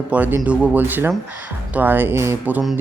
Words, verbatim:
পরের দিন ঢুকবো বলছিলাম, তো আর প্রথম